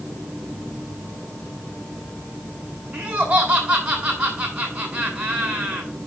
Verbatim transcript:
(no speech)